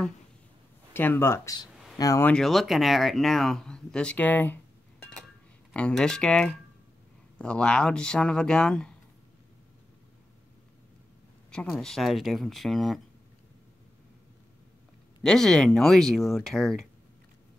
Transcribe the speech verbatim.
ten bucks. Now the ones you're looking at right now, this guy and this guy, the loud son of a gun. Check out the size difference between that. This is a noisy little turd.